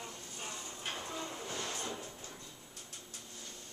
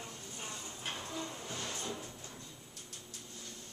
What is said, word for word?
(no speech)